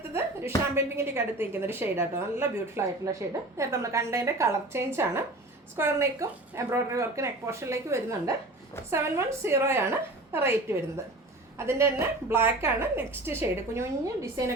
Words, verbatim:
ഇത് ഒരു ഷാമ്പയിൻ പിങ്കിൻ്റെ അടുത്ത് നിൽക്കുന്ന ഒരു ഷെയ്ഡാട്ടോ, നല്ല ബ്യൂട്ടിഫുൾ ആയിട്ടുള്ള ഷെയ്ഡ്. നേരത്തെ നമ്മൾ കണ്ടതിൻ്റെ കളർ ചേഞ്ച് ആണ്. സ്ക്വയർ നെക്കും എംബ്രോയ്ഡറി വർക്ക് നെക്ക് പോർഷനിലേക്ക് വരുന്നുണ്ട്. സെവൻ വൺ സീറോയാണ് റേറ്റ് വരുന്നത്. അതിൻ്റെ തന്നെ ബ്ലാക്ക് ആണ് നെക്സ്റ്റ് ഷെയ്ഡ്. കുഞ്ഞു കുഞ്ഞു ഡിസൈൻ